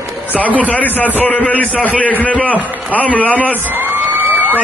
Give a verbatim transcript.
საკუთარი საცხოვრებელი სახლი ექნება ამ ლამაზ